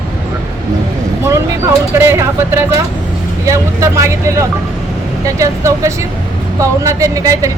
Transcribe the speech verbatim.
म्हणून मी भाऊंकडे ह्या पत्राचा या उत्तर मागितलेलं होतं. त्याच्या चौकशीत भाऊंना त्यांनी काहीतरी